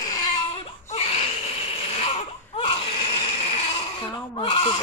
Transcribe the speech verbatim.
Calma, filha.